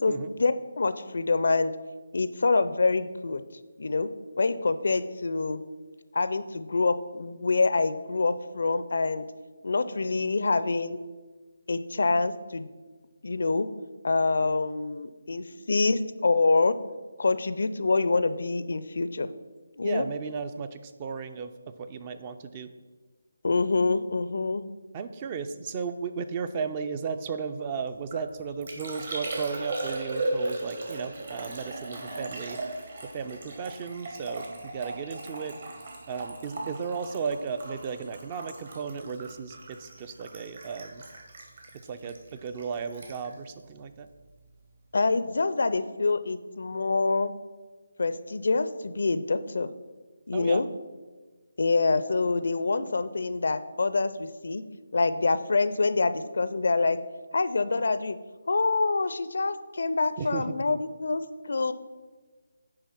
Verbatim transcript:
So there's so much freedom, and it's sort of very good, you know, when you compare it to having to grow up where I grew up from and not really having a chance to, you know, um, insist or contribute to what you want to be in future. Yeah, know? Maybe not as much exploring of, of what you might want to do. Mm-hmm, mm-hmm. I'm curious. So w with your family, is that sort of, uh, was that sort of the rules growing up where you were told, like, you know, uh, medicine is the family, the family profession, so you got to get into it. Um, is, is there also like a, maybe like an economic component where this is, it's just like a, um, it's like a, a good, reliable job or something like that? Uh, it's just that they feel it's more prestigious to be a doctor, you oh, know? Yeah. yeah, so they want something that others will see, like their friends, when they are discussing, they're like, how's your daughter doing? Oh, she just came back from medical school.